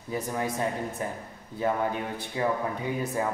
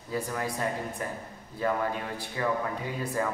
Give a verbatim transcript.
जैसे हमारी सेटिंग्स हैं या हमारी एच के ओपन, ठीक है। जैसे